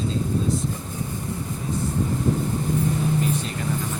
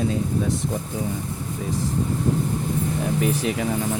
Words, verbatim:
Yan eh, last quarto na. Please. Uh, busy ka na naman.